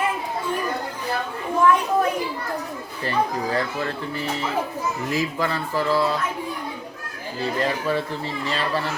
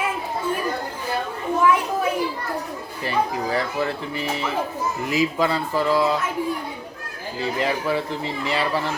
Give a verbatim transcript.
Thank you. এরপরে তুমি leave বানান করো, লিভ। এরপরে তুমি নেয়ার বানান